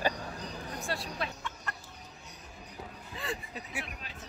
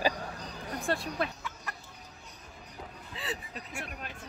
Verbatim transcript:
I'm such a wet.